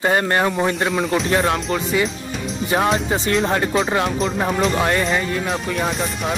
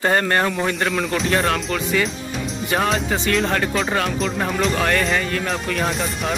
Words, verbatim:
है। मैं हूं मोहिंद्र मनकोटिया रामकोट से, जहां तहसील हेडक्वार्टर रामकोट में हम लोग आए हैं। ये मैं आपको यहाँ का